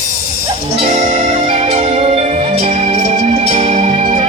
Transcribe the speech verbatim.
(no speech)